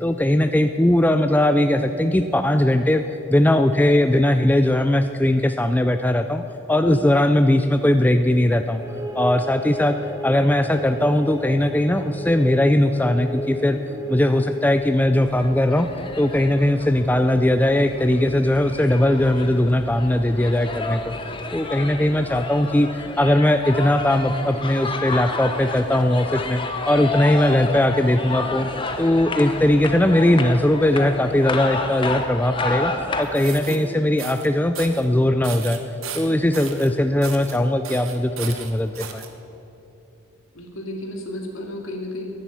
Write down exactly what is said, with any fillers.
तो कहीं न कहीं पूरा मतलब आप ये कह सकते हैं कि पाँच घंटे बिना उठे, बिना हिले जो है मैं स्क्रीन के सामने बैठा रहता हूँ और उस दौरान मैं बीच में कोई ब्रेक भी नहीं लेता हूँ। और साथ ही साथ अगर मैं ऐसा करता हूँ तो कहीं न कहीं ना उससे मेरा ही नुकसान है, क्योंकि फिर मुझे हो सकता है कि मैं जो काम कर रहा हूँ तो कहीं न कहीं उससे निकाल ना दिया जाए, या एक तरीके से जो है उससे डबल जो है मुझे दुगना काम ना दे दिया जाए करने को। तो कहीं न कहीं मैं चाहता हूँ कि अगर मैं इतना काम अप अपने उस पे लैपटॉप पे करता हूँ ऑफ़िस में और उतना ही मैं घर पे आके देखूँगा फ़ोन, तो एक तरीके से ना मेरी नज़रों पे जो है काफ़ी ज़्यादा इसका जो है प्रभाव पड़ेगा और कहीं न कहीं इससे मेरी आँखें जो है कहीं कमज़ोर ना हो जाए। तो इसी सिल सिलसिले में मैं चाहूँगा कि आप मुझे थोड़ी-सी मदद दे पाएँ। बिल्कुल, देखिए मैं समझ पा रहा हूँ कहीं न कहीं